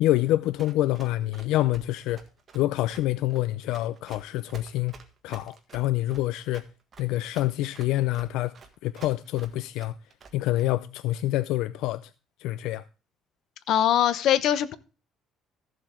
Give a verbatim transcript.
你有一个不通过的话，你要么就是如果考试没通过，你就要考试重新考，然后你如果是那个上机实验呢、啊，它 report 做的不行，你可能要重新再做 report， 就是这样。哦，所以就是不